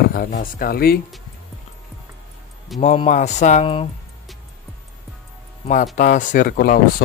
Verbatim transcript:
sederhana sekali, memasang mata sirkulasi